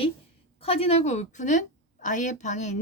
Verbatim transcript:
커진널과 울프는 아이의 방에 있는